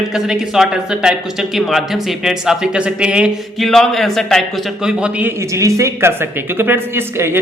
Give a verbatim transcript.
की short answer type question के माध्यम से फ्रेंड्स आपसे कह सकते हैं कि लॉन्ग आंसर टाइप क्वेश्चन को भी बहुत ही इजीली से कर सकते हैं, क्योंकि फ्रेंड्स इस